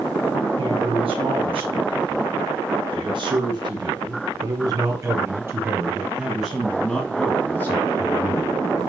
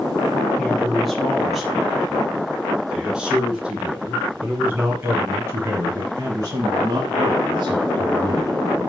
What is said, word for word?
and a smaller state. They had served together, but it was not evident to Harry that Anderson would not go with such good meaning.